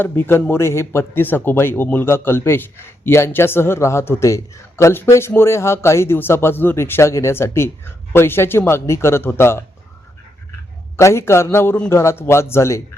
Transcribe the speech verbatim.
भिकन मोरे हे पत्नी सखुबाई व मुलगा कल्पेश यांच्यासह राहत होते. कल्पेश मोरे हा काही दिवसापासून रिक्षा घेण्यासाठी पैशाची मागणी करत होता. काही कारणावरून घरात वाद झाले.